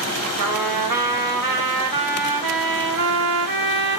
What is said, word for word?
(no speech)